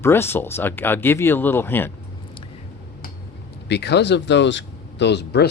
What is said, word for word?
bristles. I'll, I'll give you a little hint. Because of those those bristles,